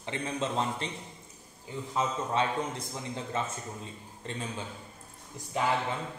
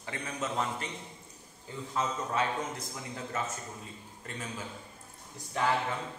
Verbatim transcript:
remember one thing, you have to write on this one in the graph sheet only. Remember, this diagram